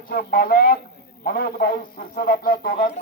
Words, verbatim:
मालक मनोज भाई सिरसट आपल्या दोघांचा